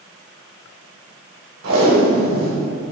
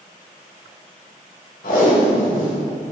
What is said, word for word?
(no speech)